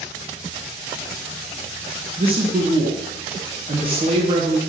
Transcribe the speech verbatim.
This is the rule, and the slave revolution